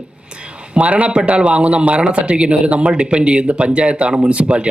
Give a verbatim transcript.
മരണപ്പെട്ടാൽ വാങ്ങുന്ന മരണ സർട്ടിഫിക്കറ്റിന് വരെ നമ്മൾ ഡിപ്പെൻഡ് ചെയ്യുന്നത് പഞ്ചായത്താണ്, മുനിസിപ്പാലിറ്റിയാണ്.